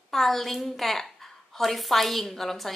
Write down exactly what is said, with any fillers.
paling kayak horrifying kalau misalnya